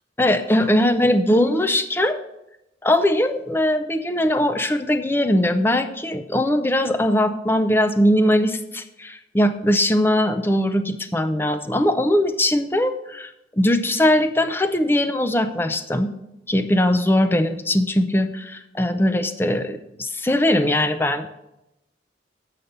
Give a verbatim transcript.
Evet, he hani, bulmuşken alayım, eee, bir gün, hani, o şurada giyerim diyorum. Belki onu biraz azaltmam, biraz minimalist yaklaşıma doğru gitmem lazım ama onun için de dürtüsellikten hadi diyelim uzaklaştım ki biraz zor benim için çünkü, eee, böyle, işte, severim yani ben